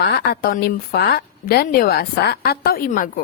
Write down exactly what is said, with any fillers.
atau nimfa, dan dewasa atau imago.